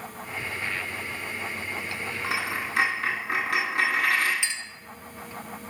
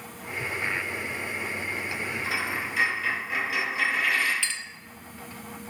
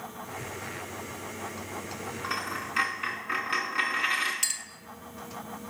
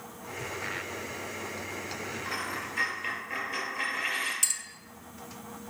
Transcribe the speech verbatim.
(no speech)